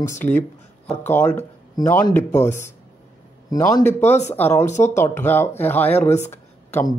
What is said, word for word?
sleep are called non-dippers. Non-dippers are also thought to have a higher risk compared